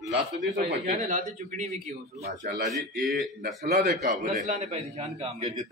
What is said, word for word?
ਲੱਤ ਦੀ ਸੋ ਬੱਚੇ ਲੱਤ ਚੁੱਕਣੀ ਵੀ ਕਿਉਂ ਮਾਸ਼ਾਅੱਲਾ ਜੀ ਇਹ ਨਸਲਾਂ ਦੇ ਕਾਬਲ ਨਸਲਾਂ ਦੇ ਪਹਿਚਾਨ ਕੰਮ ਹੈ।